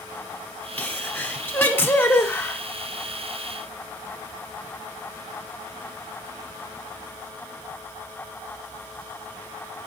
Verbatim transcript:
Mentira!